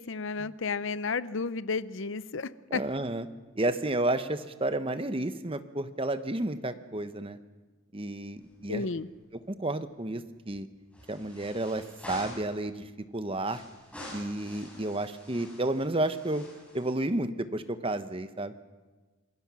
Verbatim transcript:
Eu não tenho a menor dúvida disso. Aham. E assim, eu acho essa história maneiríssima, porque ela diz muita coisa, né. E e a Sim. eu concordo com isso, que que a mulher ela é sábia, ela edifica o lar, e e eu acho que pelo menos eu acho que eu evoluí muito depois que eu casei, sabe.